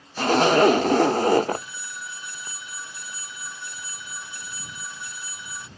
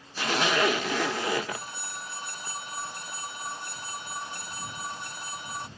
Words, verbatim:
(no speech)